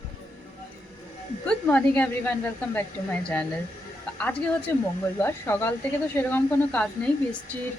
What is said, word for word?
Good morning everyone, welcome back to my channel. আজকে হচ্ছে মঙ্গলবার, সকাল থেকে তো সেরকম কোনো কাজ নেই, বৃষ্টির